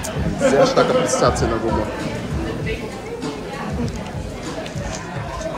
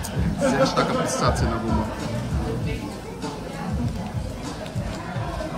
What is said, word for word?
Ein sehr starker Pistazien-Aroma.